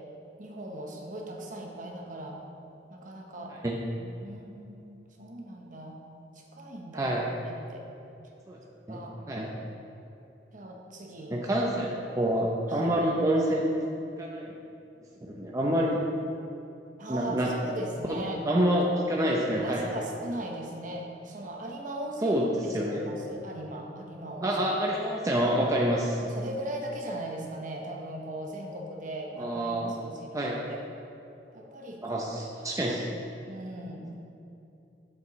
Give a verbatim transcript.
日本もすごいたくさんいっぱいだから、なかなか、はい。うん、そうなんだ。近いんだ、はい。あれって。ね、あ、はい。じゃあ次。ね、関西の方はあんはい。まり温泉に行かないですよね。あんまり、な、ああ、な、そうですこね。あんま聞かないですね。はい。数が少ないですね。その有馬温泉そうって知っですよね。てます有馬、有馬温泉。あ、あ、有馬温泉はわかります。それぐらいだけじゃないですかね。多分、こう、全国で仲いいああ、通じるはい。のって。やっぱりあ、こう、確かに、うん。